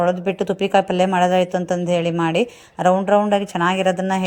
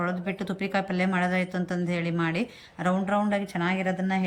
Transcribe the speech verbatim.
ಹೊಡೆದ್ಬಿಟ್ಟು ತುಪ್ಪಿಕಾಯಿ ಪಲ್ಯ ಮಾಡೋದಾಯ್ತು ಅಂತಂದು ಹೇಳಿ ಮಾಡಿ ರೌಂಡ್ ರೌಂಡಾಗಿ ಚೆನ್ನಾಗಿರೋದನ್ನು